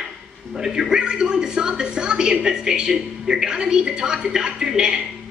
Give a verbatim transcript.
But if you're really going to solve the zombie infestation, you're gonna need to talk to Doctor Ned.